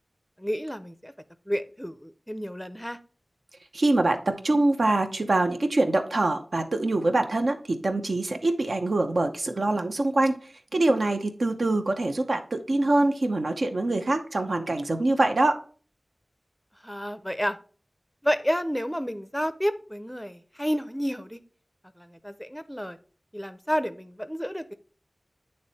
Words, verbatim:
Nghĩ là mình sẽ phải tập luyện thử thêm nhiều lần ha. Khi mà bạn tập trung và ch vào những cái chuyển động thở và tự nhủ với bản thân á, thì tâm trí sẽ ít bị ảnh hưởng bởi cái sự lo lắng xung quanh. Cái điều này thì từ từ có thể giúp bạn tự tin hơn khi mà nói chuyện với người khác trong hoàn cảnh giống như vậy đó. À, vậy à? Vậy á, nếu mà mình giao tiếp với người hay nói nhiều đi, hoặc là người ta dễ ngắt lời, thì làm sao để mình vẫn giữ được cái